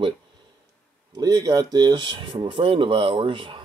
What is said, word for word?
But Leah got this from a friend of ours